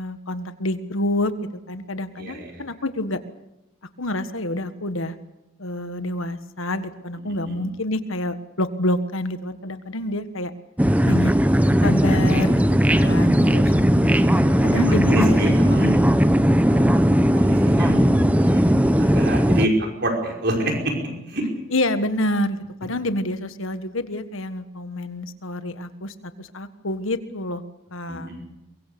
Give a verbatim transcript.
eee, kontak di grup gitu kan. Iya Kadang-kadang iya. kan aku juga aku ngerasa ya udah aku udah, eee, dewasa gitu kan, aku nggak mungkin nih kayak blok-blokan gitu kan. Kadang-kadang dia kayak nanya kabar gitu kan, terus kadang dibales juga gitu. Gitu sih, Kak. Jadi awkward ya tuh. Iya benar gitu, kadang di media sosial juga dia kayak ngekomen story aku, status aku gitu loh, Kak. Mhm.